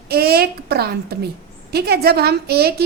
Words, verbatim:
एक प्रांत में, ठीक है। जब हम एक